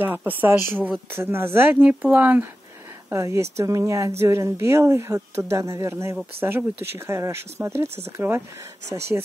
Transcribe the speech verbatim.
Да, посажу вот на задний план. Есть у меня дерен белый. Вот туда, наверное, его посажу. Будет очень хорошо смотреться, закрывать сосед.